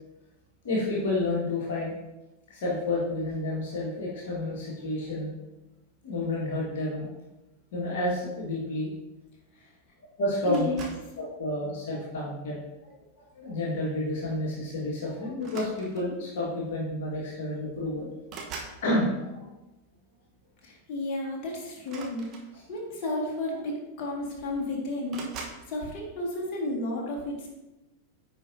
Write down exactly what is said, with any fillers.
If people learn to find self-worth within themselves, external situation wouldn't hurt them, you know, as deeply. A strong sense of uh, self-calm can gentle reduce unnecessary suffering because people stop depending on external approval. Yeah, that's true. When self worth becomes from within, suffering loses a lot of its